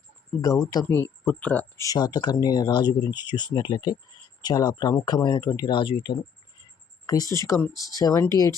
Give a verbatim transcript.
గౌతమి పుత్ర శాతకర్ణి అనే రాజు గురించి చూస్తున్నట్లయితే చాలా ప్రాముఖ్యమైనటువంటి రాజు ఇతను. క్రీస్తు శకం సెవెంటీ ఎయిట్